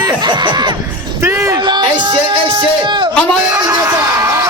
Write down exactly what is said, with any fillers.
Bir. Eşe eşe. Ama